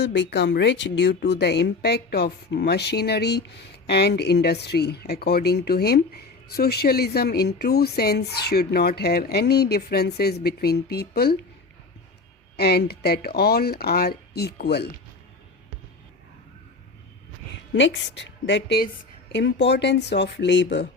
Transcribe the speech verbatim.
become rich due to the impact of machinery and industry. According to him, socialism in true sense should not have any differences between people and that all are equal. Next, that is importance of labor.